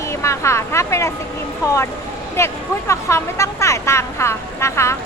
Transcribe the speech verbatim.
รีมมาค่ะถ้าเป็นไอศกรีมโคนเด็กผู้ปกครองไม่ต้องจ่ายตังค์ค่ะนะคะ